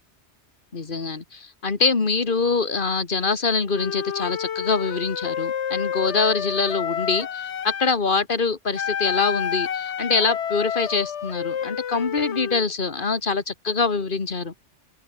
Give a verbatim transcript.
నిజంగానే. అంటే మీరు ఆహ్, జనాశాలను గురించైతే చాలా చక్కగా వివరించారు. అండ్ గోదావరి జిల్లాలో ఉండి, అక్కడ వాటరు పరిస్థితి ఎలా ఉంది? అంటే ఎలా ప్యూరిఫై చేస్తున్నారు? అంటే కంప్లీట్ డీటెయిల్స్ ఆ! చాలా చక్కగా వివరించారు.